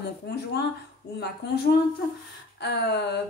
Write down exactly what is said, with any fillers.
mon conjoint ou ma conjointe. Euh,